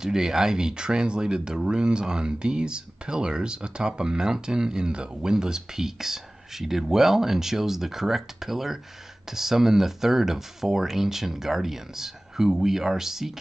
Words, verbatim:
Yesterday, Ivy translated the runes on these pillars atop a mountain in the Windless Peaks. She did well and chose the correct pillar to summon the third of four ancient guardians, who we are seeking